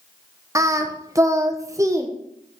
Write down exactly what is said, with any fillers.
Apple seed.